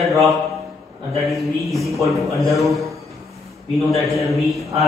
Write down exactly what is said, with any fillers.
drop, and that is V is equal to under root. We know that here V R